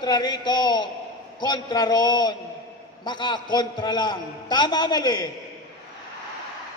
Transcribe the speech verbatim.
Kontra rito, kontra ron, makakontra lang. Tama, mali?